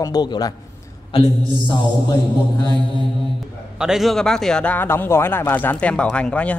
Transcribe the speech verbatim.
combo kiểu này. sáu bảy một hai. Ở đây thưa các bác thì đã đóng gói lại và dán tem bảo hành các bác nhé.